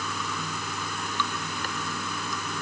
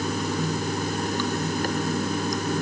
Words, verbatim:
(no speech)